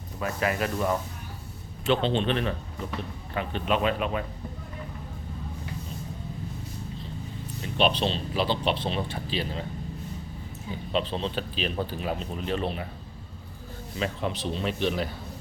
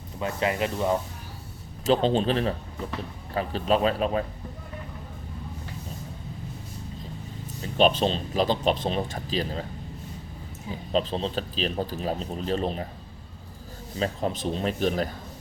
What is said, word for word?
สบายใจก็ดูเอายกของหุ่นขึ้นนิดหน่อยยกขึ้นทางขึ้นล็อกไว้ล็อกไว้เห็นกรอบทรงเราต้องกรอบทรงต้องชัดเจนใช่ไหมกรอบทรงต้องชัดเจนพอถึงหลังมันหุ่นเลี้ยวลงนะเห็นไหมความสูงไม่เกินเลย